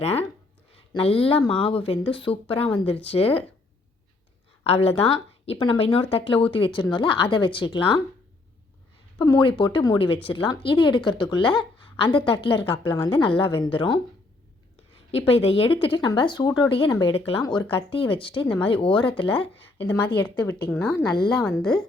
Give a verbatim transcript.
நல்லா மாவு வெந்து சூப்பராக வந்துருச்சு. அவ்வளோதான். இப்போ நம்ம இன்னொரு தட்டில் ஊற்றி வச்சுருந்தோம்ல, அதை வச்சுக்கலாம். இப்போ மூடி போட்டு மூடி வச்சிடலாம். இது எடுக்கிறதுக்குள்ளே அந்த தட்டில் இருக்க அப்பளம் வந்து நல்லா வெந்துடும். இப்போ இதை எடுத்துகிட்டு நம்ம சூடோடையே நம்ம எடுக்கலாம். ஒரு கத்தியை வச்சுட்டு இந்த மாதிரி ஓரத்தில் இந்த மாதிரி எடுத்து விட்டிங்கன்னா நல்லா வந்து